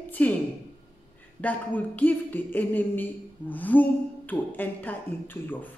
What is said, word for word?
anything that will give the enemy room to enter into your family.